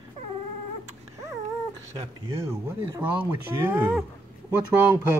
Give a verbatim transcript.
Except you. What is wrong with you? What's wrong, pup?